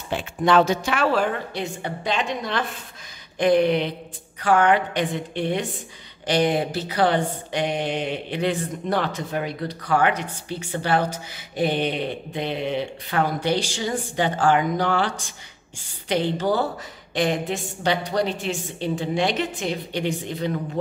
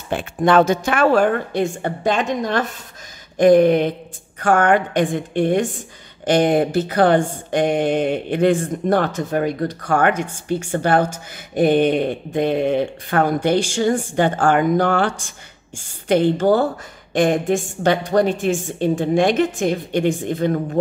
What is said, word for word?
aspect. Now, the tower is a bad enough uh, card as it is, uh, because uh, it is not a very good card. It speaks about uh, the foundations that are not stable. Uh, this, but when it is in the negative, it is even worse.